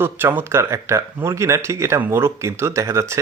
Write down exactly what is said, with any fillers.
তো চমৎকার একটা মুরগি না, ঠিক এটা মোরগ, কিন্তু দেখা যাচ্ছে